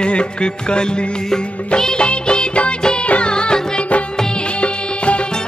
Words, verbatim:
एक कली